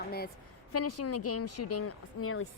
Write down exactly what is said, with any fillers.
Finishing the game shooting nearly